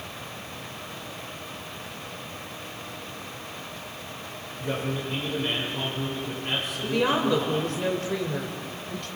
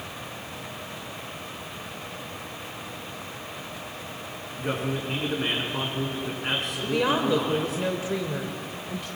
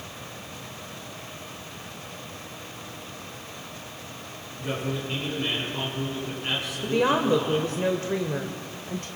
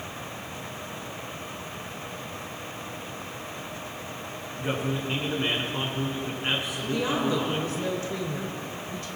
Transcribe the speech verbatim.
Government legal demand upon whom it would absolutely... The envelope was no dreamer.